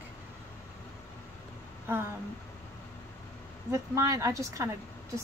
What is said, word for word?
Um, with mine, I just kind of